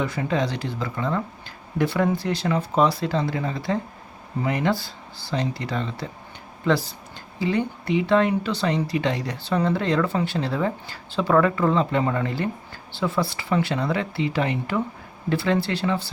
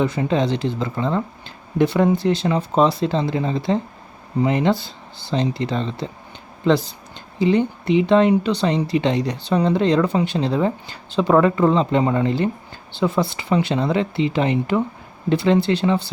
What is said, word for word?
Coefficient as it is ಬರ್ಕೊಳ್ಳೋಣ. Differentiation of cos theta ಅಂದರೆ ಏನಾಗುತ್ತೆ, minus sine theta ಆಗುತ್ತೆ. Plus ಇಲ್ಲಿ ತೀಟಾ ಇಂಟು ಸೈನ್ ತೀಟಾ ಇದೆ. So ಹಂಗಂದರೆ ಎರಡು ಫಂಕ್ಷನ್ ಇದ್ದಾವೆ. ಸೊ ಪ್ರಾಡಕ್ಟ್ ರೂಲ್ನ ಅಪ್ಲೈ ಮಾಡೋಣ ಇಲ್ಲಿ. ಸೊ ಫಸ್ಟ್ ಫಂಕ್ಷನ್ ಅಂದರೆ ತೀಟಾ ಇಂಟು ಡಿಫ್ರೆನ್ಸಿಯೇಷನ್ ಆಫ್